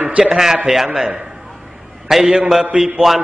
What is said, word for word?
chết ha thẻ này hay dương mơ pi quan